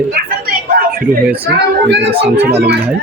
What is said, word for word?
শুরু হয়েছে শামসুল আলম ভাই।